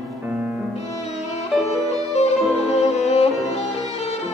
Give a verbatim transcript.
(no speech)